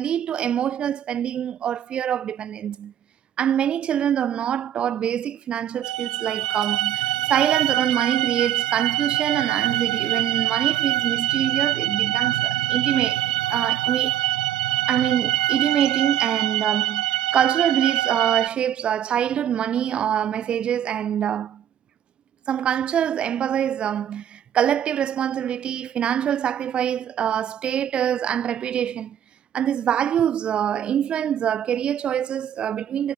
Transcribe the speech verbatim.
lead to emotional spending or fear of dependence. And many children are not taught basic financial skills like um, silence around money creates confusion and anxiety. When money feels mysterious, it becomes uh, intimate. Uh, we- I mean, intimidating and um, cultural beliefs uh, shapes uh, childhood money uh, messages and uh, some cultures emphasize um, collective responsibility, financial sacrifice, uh, status, and reputation. And these values uh, influence uh, career choices uh, between the